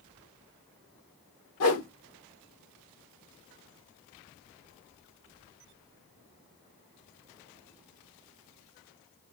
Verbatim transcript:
(no speech)